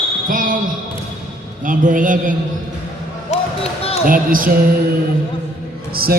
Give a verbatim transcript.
Foul number eleven. That is your second.